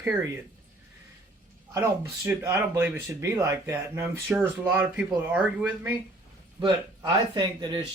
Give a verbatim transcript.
period. I don't should I don't believe it should be like that, and I'm sure there's a lot of people that argue with me, but I think that it